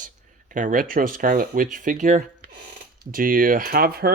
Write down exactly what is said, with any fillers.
Kind of retro Scarlet Witch figure. Do you have her?